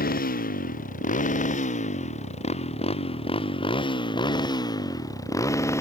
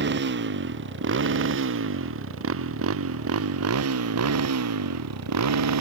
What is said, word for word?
(no speech)